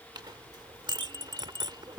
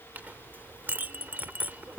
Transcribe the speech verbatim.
(no speech)